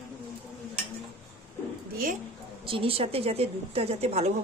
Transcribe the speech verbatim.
দিয়ে চিনির সাথে যাতে দুধটা যাতে ভালোভাবে